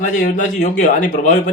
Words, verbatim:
योग्य आणि प्रभावीपणे